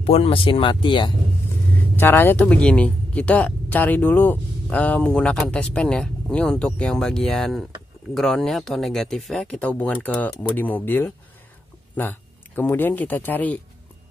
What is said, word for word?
pun mesin mati ya. Caranya tuh begini, kita cari dulu e, menggunakan test pen ya. Ini untuk yang bagian groundnya atau negatifnya kita hubungkan ke bodi mobil. Nah kemudian kita cari